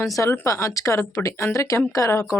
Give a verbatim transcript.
ಒಂದು ಸ್ವಲ್ಪ ಅಚ್ಚ ಖಾರದ ಪುಡಿ ಅಂದರೆ ಕೆಂಪು ಖಾರ ಹಾಕೊಂಡು